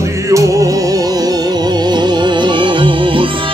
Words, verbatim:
Dios.